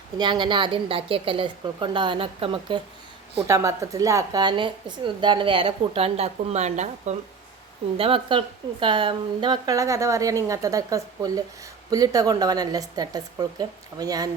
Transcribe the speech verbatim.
ഇനി അങ്ങനെ ആദ്യം ഉണ്ടാക്കിയേക്കല്ലേ സ്കൂൾ കൊണ്ടുപോകാനൊക്കെ നമുക്ക് കൂട്ടാൻ പാത്രത്തിലാക്കാൻ ഇതാണ്, വേറെ കൂട്ടാൻ ഉണ്ടാക്കും വേണ്ട. അപ്പം എൻ്റെ മക്കൾ എൻ്റെ മക്കളുടെ കഥ പറയുകയാണെങ്കിൽ ഇങ്ങനത്തതൊക്കെ സ്കൂളിൽ ഉപ്പിലിട്ട് കൊണ്ടുപോകാൻ നല്ല ഇഷ്ടമായിട്ട് സ്കൂൾക്ക്. അപ്പോൾ ഞാൻ